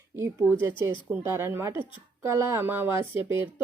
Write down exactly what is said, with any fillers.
ఈ పూజ చేసుకుంటారనమాట. చుక్కల అమావాస్య పేరుతో